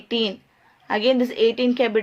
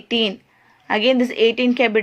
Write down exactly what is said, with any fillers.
eighteen. Again this eighteen can be